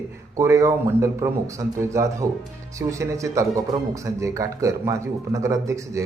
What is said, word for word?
कोरेगाव मंडल प्रमुख संतोष जाधव, शिवसेनेचे तालुका प्रमुख संजय काटकर, माजी उपनगराध्यक्ष जय